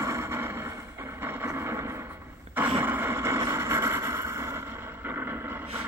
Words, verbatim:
(no speech)